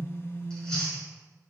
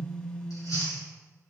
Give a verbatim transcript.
(no speech)